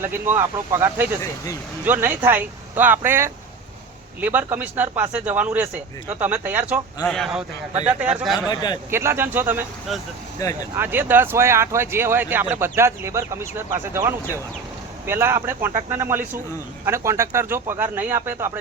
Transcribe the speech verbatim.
લગીનમાં આપણો પગાર થઈ જશે. જો નહીં થાય તો આપણે લેબર કમિશનર પાસે જવાનું રહેશે. તો તમે તૈયાર છો? બધા તૈયાર છો? કેટલા જણ છો તમે? હા, જે દસ હોય આઠ હોય જે હોય તે આપણે બધા જ લેબર કમિશનર પાસે જવાનું છે. પહેલા આપણે કોન્ટ્રાક્ટરને મળીશું અને કોન્ટ્રાક્ટર જો પગાર નહીં આપે તો આપણે